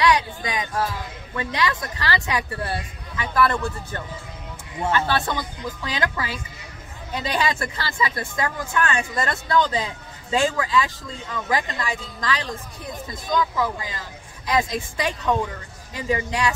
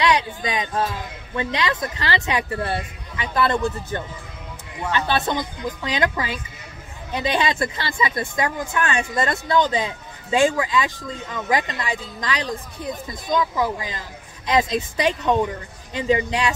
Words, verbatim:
That is that uh, when NASA contacted us, I thought it was a joke. Wow. I thought someone was playing a prank, and they had to contact us several times to let us know that they were actually uh, recognizing NYLA's Kids Can Soar program as a stakeholder in their NASA